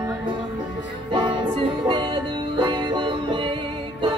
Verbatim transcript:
Together we will make